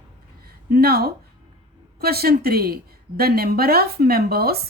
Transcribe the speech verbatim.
Now question three. The number of members